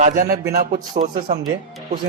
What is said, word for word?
राजा ने बिना कुछ सोचे समझे उस